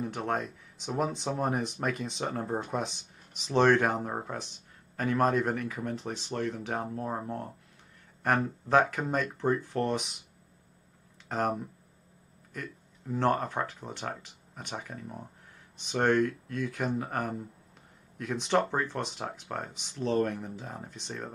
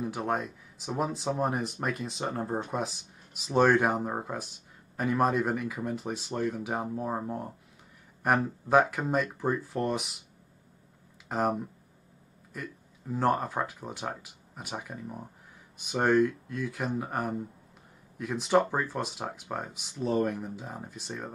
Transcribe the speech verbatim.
and delay. So once someone is making a certain number of requests, slow down the requests, and you might even incrementally slow them down more and more. And that can make brute force um, it not a practical attack attack anymore. So you can um, you can stop brute force attacks by slowing them down if you see that